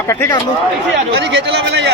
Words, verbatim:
ਇਕੱਠੇ ਕਰ ਲਓ ਭਾਜੀ, ਖਿੱਚ ਲੈ ਪਹਿਲਾਂ ਯਾਰ।